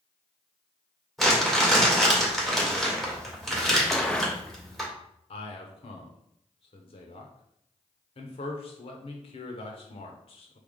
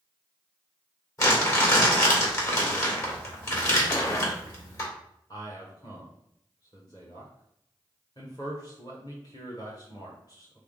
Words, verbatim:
I have come, said Zadok, and first let me cure thy smarts